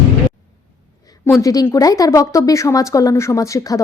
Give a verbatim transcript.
মন্ত্রী টিঙ্কু রায় তার বক্তব্যে সমাজ কল্যাণ ও সমাজ শিক্ষা